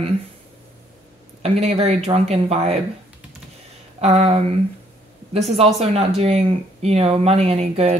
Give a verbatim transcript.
I'm getting a very drunken vibe. Um, this is also not doing, you know, money any good.